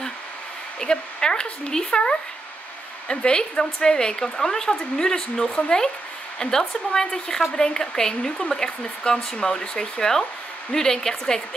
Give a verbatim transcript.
Ik heb ergens liever een week dan twee weken. Want anders had ik nu dus nog een week. En dat is het moment dat je gaat bedenken, oké, okay, nu kom ik echt in de vakantiemodus, weet je wel. Nu denk ik echt, oké, okay, ik heb